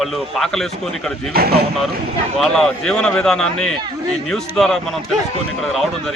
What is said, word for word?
వాళ్ళు పాకలేసుకొని ఇక్కడ జీవిస్తూ ఉన్నారు. వాళ్ళ జీవన విధానాన్ని ఈ న్యూస్ ద్వారా మనం తెలుసుకొని ఇక్కడ రావడం జరిగింది.